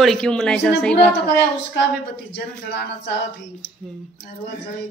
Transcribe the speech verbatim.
होली क्यों मनाई जा सही बात है। उसका भी भतीजा ने जलाना चाहती रोज